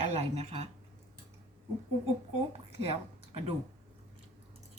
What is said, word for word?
อะไรนะคะกุ๊บกุ๊บกุ๊บกุ๊บเคี้ยวกระดูก